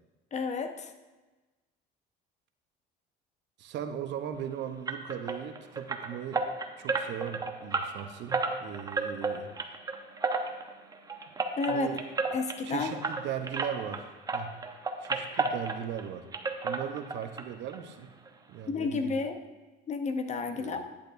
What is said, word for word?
Evet. Sen o zaman benim anladığım kadarıyla kitap okumayı çok seven bir insansın. Ee, Evet. bu Eskiden çeşitli dergiler var. Heh, çeşitli dergiler var. Bunları da takip eder misin? ne Yani gibi ne gibi dergiler?